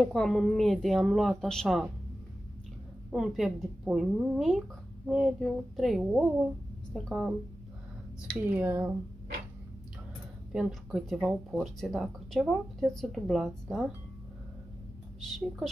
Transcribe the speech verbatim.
Eu cam în medie am luat așa un piept de pui mic, mediu, trei ouă, este ca să fie pentru câteva o porție, dacă ceva puteți să dublați, da? Și că